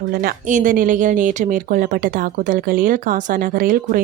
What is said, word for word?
உள்ளன. இந்த நிலையில் நேற்று மேற்கொள்ளப்பட்ட தாக்குதல்களில் காசா நகரில் குறை